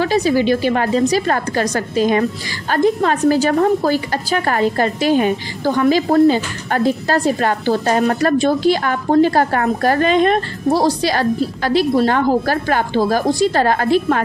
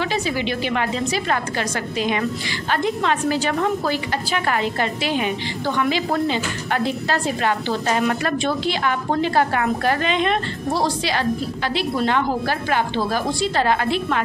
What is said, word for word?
छोटे से वीडियो के माध्यम से प्राप्त कर सकते हैं। अधिक मास में जब हम कोई अच्छा कार्य करते हैं तो हमें पुण्य अधिकता से प्राप्त होता है, मतलब जो कि आप पुण्य का काम कर रहे हैं वो उससे अधिक गुना होकर प्राप्त होगा। उसी तरह अधिक मास